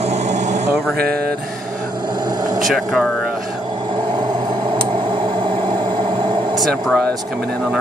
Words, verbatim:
overhead, check our uh, temp rise coming in on our